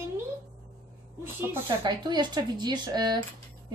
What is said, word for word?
Musisz... No poczekaj, tu jeszcze widzisz... Yy...